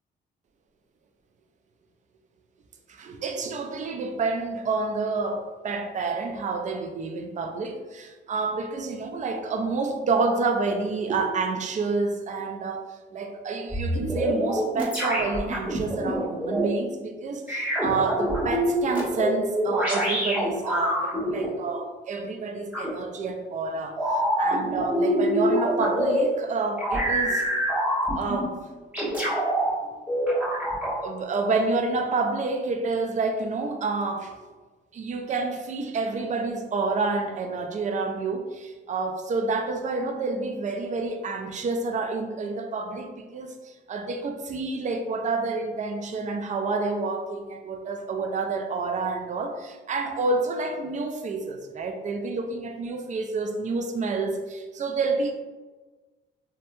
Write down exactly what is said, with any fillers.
It's totally depend on the pet parent how they behave in public, uh, because you know like uh, most dogs are very uh, anxious, and uh, like uh, you, you can say most pets are very anxious around human beings, because uh, the pets can sense uh, everybody's uh, you know like uh, everybody's energy and aura. And uh, like when you're in a public, uh, it is uh, uh, when you're in a public, it is like you know uh, you can feel everybody's aura and energy around you. Uh, so that is why you know they'll be very very anxious around in, in the public, because uh, they could see like what are their intention and how are they walking and what does what are their aura and all. And also like new faces, right? They'll be looking at new faces, new smells. So they'll be